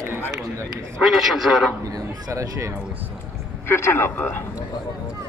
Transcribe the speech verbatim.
quindici zero. Un saraceno questo. quindici love.